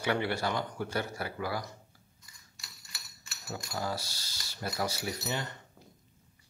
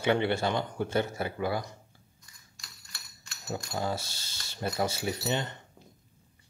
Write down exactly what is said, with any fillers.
Klem juga sama, putar, tarik belakang, lepas metal sleeve nya.